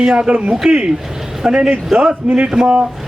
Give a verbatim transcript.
આગળ મૂકી અને એની દસ મિનિટમાં